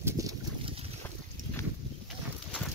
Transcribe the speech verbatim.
(no speech)